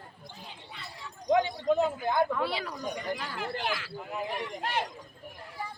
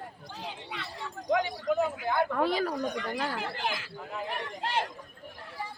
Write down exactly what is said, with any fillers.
அவங்க என்ன ஒண்ணு போட்டாங்க